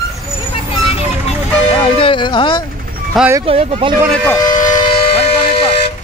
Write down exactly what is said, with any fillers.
ఇదే ఎక్కువ ఎక్కువ పలుకొని ఎక్కువ